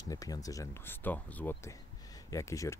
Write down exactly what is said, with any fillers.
pieniądze rzędu sto złotych. Jakieś